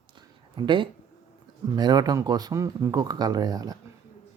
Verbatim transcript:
అంటే మెరవటం కోసం ఇంకొక కలర్ వేయాలి.